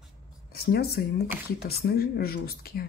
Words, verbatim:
снятся ему какие-то сны жесткие.